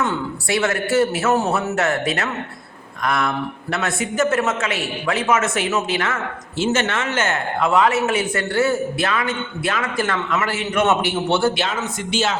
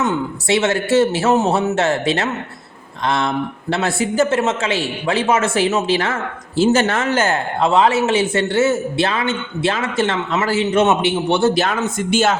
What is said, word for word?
செய்வதற்கு மிகவும் உகந்த தினம். நம்ம சித்த பெருமக்களை வழிபாடு செய்யணும் அப்படின்னா இந்த நாளில் அவ்வாலயங்களில் சென்று தியானி தியானத்தில் நாம் அமர்கின்றோம் அப்படிங்கும் போது தியானம் சித்தியாக